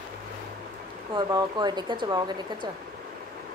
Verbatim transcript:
কই বাবা কই, ডেকেছো বাবাকে ডেকেছো?